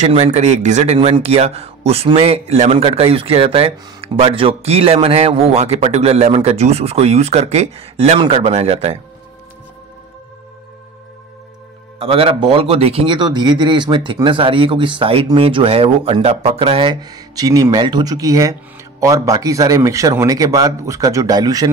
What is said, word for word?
Invent करी, एक dessert invent किया, उसमें लेमन कट का यूज किया जाता है, बट जो की लेमन है वो वहां के पर्टिकुलर लेमन का जूस उसको यूज करके लेमन कट बनाया जाता है। अब अगर आप बॉल को देखेंगे तो धीरे धीरे इसमें थिकनेस आ रही है, क्योंकि साइड में जो है वो अंडा पक रहा है, चीनी मेल्ट हो चुकी है और बाकी सारे मिक्सचर होने के बाद उसका जो डाइल्यूशन